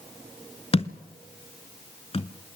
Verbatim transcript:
(no speech)